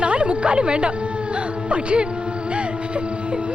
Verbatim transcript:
നാല് മുക്കാലും വേണ്ട. പക്ഷേ